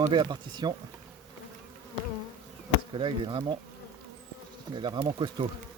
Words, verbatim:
Enlever la partition parce que là il est vraiment, il est vraiment costaud.